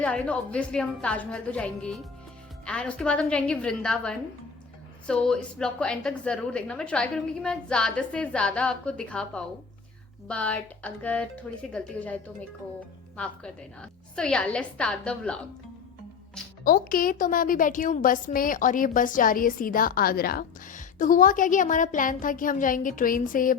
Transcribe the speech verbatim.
जा रहे हैं तो ऑब्वियसली हम ताजमहल तो जाएंगे ही, एंड उसके बाद हम जाएंगे वृंदावन। सो so, इस ब्लॉग को एंड तक ज़रूर देखना। मैं ट्राई करूँगी कि मैं ज़्यादा से ज़्यादा आपको दिखा पाऊँ, बट अगर थोड़ी सी गलती हो जाए तो मेरे को माफ़ कर देना। सो या let's start the vlog. Okay okay, तो मैं अभी बैठी हूँ बस में और ये बस जा रही है सीधा आगरा। तो हुआ क्या कि हमारा प्लान था कि हम जाएंगे ट्रेन से,